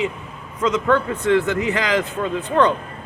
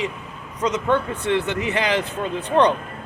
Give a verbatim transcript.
for the purposes that he has for this world.